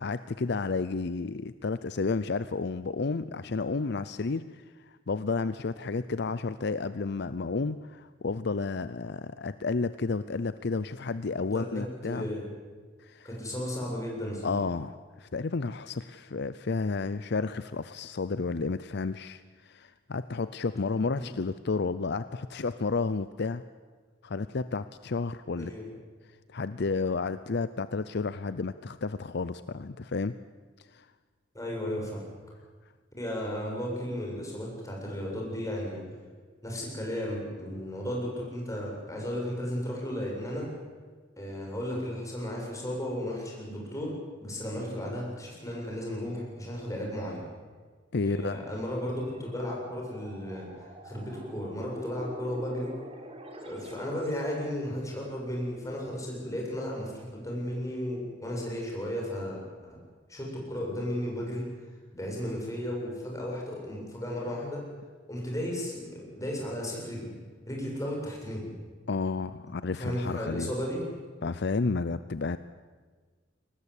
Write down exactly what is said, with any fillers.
قعدت كده على يجي تلات أسابيع مش عارف أقوم. بقوم عشان أقوم من على السرير بفضل أعمل شوية حاجات كده عشر دقايق قبل ما ما أقوم، وأفضل أ- أتقلب كده وأتقلب كده وأشوف حد لا يقومني كانت وبتاع. كانت إصابة صعبة جدا الصراحة. اه تقريبا كان حصل في- فيها شرخ في القفص الصدري ولا ايه ما تفهمش. قعدت احط شويه مراهم، ما رحتش لدكتور والله، قعدت احط شويه مراهم وبتاع. خدت لها بتاع شهر ولا أيوة. لحد، قعدت لها بتاع تلات شهور لحد ما اختفت خالص بقى، انت فاهم. أيوه أيوه فاهمك. هي ممكن الإصابات بتاعت الرياضات دي يعني نفس الكلام. موضوع الدكتور ده أنت عايز أقول لك أنت لازم تروح له، لأن أنا آه، هقول لك إيه اللي حصل معايا في إصابة وما رحتش للدكتور. بس لما رحت بعدها اكتشفت إن أنا كان لازم أروح عشان آخد علاج معين. ايه آه، أنا بقى؟ مرة برضو كنت بلعب كورة في ال- خربية الكورة. مرة كنت بلعب كورة وبجري، فانا بجري عادي ومحدش قرب مني، فانا خلاص لقيت الملعب مفتوح قدام مني و... وانا سريع شويه، فشطت الكرة قدام مني وبجري بعزم ما فيا، وفجاه واحده فجاه مره واحده قمت دايس دايس على صفري، رجلي اتلوت تحت مني. اه عارف فاهم الحركه دي. الاصابه دي؟ فاهم، ما ده بتبقى